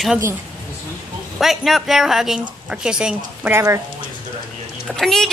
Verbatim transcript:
Hugging. Wait, nope, they're hugging or kissing, whatever. But they need